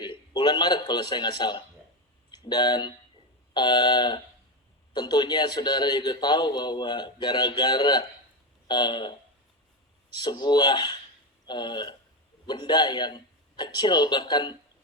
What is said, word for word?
bulan Maret kalau saya nggak salah. Dan uh, tentunya saudara juga tahu bahwa gara-gara uh, sebuah uh, benda yang kecil, bahkan